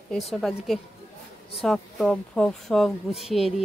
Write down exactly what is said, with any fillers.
এইসব আজকে সব টপ ফপ সব গুছিয়ে দিয়ে